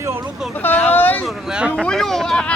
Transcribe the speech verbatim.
โยลูกตูดถึงแล้วลูกตูดถึงแล้วรู้อยู่